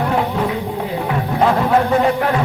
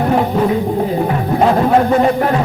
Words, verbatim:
(no speech)